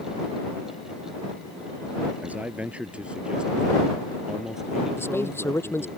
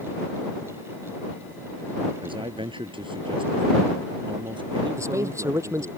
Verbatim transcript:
As I ventured to suggest almost the spade of Sir Richmond's